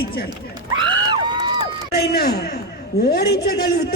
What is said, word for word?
ఓడించగలుగుతాం.